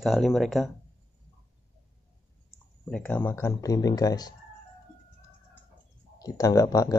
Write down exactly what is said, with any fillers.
kali mereka mereka makan belimbing guys. Kita nggak nggak